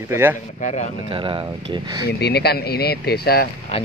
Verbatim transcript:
Gitu ya. Negara. Negara, oke. Okay. Intinya kan ini desa